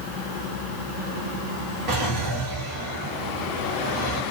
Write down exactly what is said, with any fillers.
(no speech)